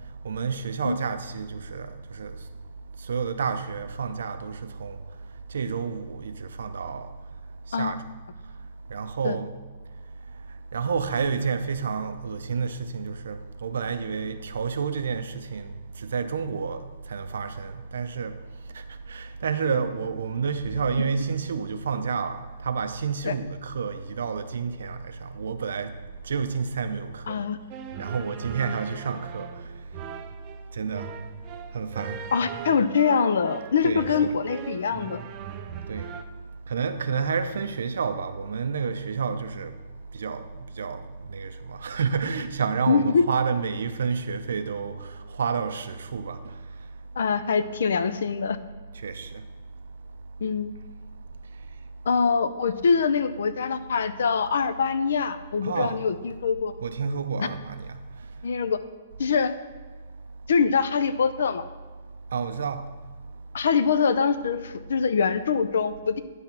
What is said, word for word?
我们学校假期就是就是所有的大学放假都是从这周五一直放到下周，嗯、然后然后还有一件非常恶心的事情，就是我本来以为调休这件事情只在中国才能发生，但是但是我我们的学校因为星期五就放假了，他把星期五的课移到了今天来上。我本来只有星期三没有课，嗯、然后我今天还要去上课，真的很烦啊！还有这样的，那是不是跟国内是一样的？对，可能可能还是分学校吧。我们那个学校就是比较比较那个什么，呵呵想让我们花的每一分学费都花到实处吧。啊，还挺良心的。确实。嗯。呃，我去的那个国家的话叫阿尔巴尼亚，我不知道你有听说过。哦、我听说过阿尔巴尼亚。听说过，就是就是你知道哈利波特吗？啊，我知道。哈利波特当时就是原著中伏地